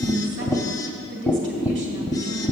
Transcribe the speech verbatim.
Second, the distribution of the